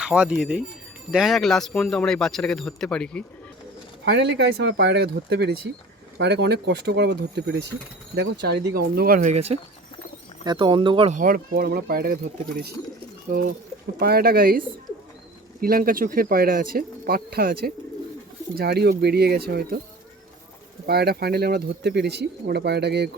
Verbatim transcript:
খাওয়া দিয়ে দিই, দেখা যাক লাস্ট পর্যন্ত আমরা এই বাচ্চাটাকে ধরতে পারি কি। ফাইনালি গাইস আমরা পায়রাটাকে ধরতে পেরেছি। পায়রাটাকে অনেক কষ্ট করে ধরতে পেরেছি। দেখো চারিদিকে অন্ধকার হয়ে গেছে, এত অন্ধকার হওয়ার পর আমরা পায়রাটাকে ধরতে পেরেছি। তো পায়রাটা গাইস শ্রীলঙ্কা চোখের পায়রা আছে, পাঠা আছে, ঝাড়ি ও বেরিয়ে গেছে হয়তো। পায়রাটা ফাইনালি আমরা ধরতে পেরেছি। আমরা পায়রাটাকে